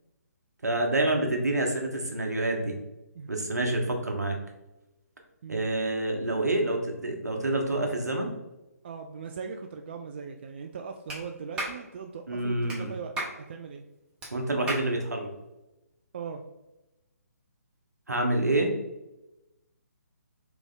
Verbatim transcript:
فدايما بتديني اسئله السيناريوهات دي. بس ماشي، نفكر معاك. مم. إيه لو ايه لو تد... لو تقدر توقف الزمن. اه، بمزاجك وترجعه بمزاجك، يعني انت وقفت هو دلوقتي تقدر توقفه وترجعه في اي امم وقت، هتعمل ايه؟ وانت الوحيد اللي بيتحرك. اه. هعمل ايه؟